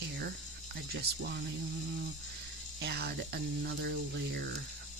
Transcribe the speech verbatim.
here, I just want to add another layer